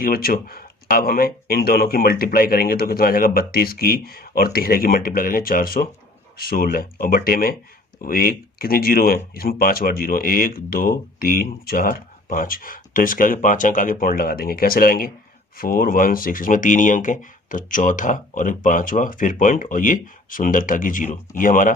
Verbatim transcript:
ठीक है बच्चों। अब हमें इन दोनों की मल्टीप्लाई करेंगे तो कितना आ जाएगा, बत्तीस की और तेरह की मल्टीप्लाई करेंगे चार सौ सोलह और बटे में एक कितनी जीरो है, इसमें पांच बार जीरो है, एक दो तीन चार पाँच, तो इसके आगे पांच अंक आगे पॉइंट लगा देंगे। कैसे लगाएंगे, फोर वन सिक्स, इसमें तीन ही अंक है तो चौथा और एक पांचवा फिर पॉइंट और ये सुंदरता की जीरो, ये हमारा